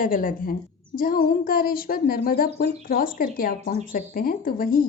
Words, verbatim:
अलग अलग हैं। जहाँ ओमकारेश्वर नर्मदा पुल क्रॉस करके आप पहुँच सकते हैं, तो वहीं